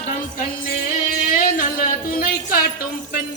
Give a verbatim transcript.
கண்ணே நல்ல துணை காட்டும் பெண்